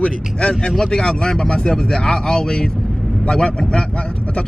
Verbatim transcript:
with it. And, and one thing I've learned by myself is that I always, like when I, when I, I talk to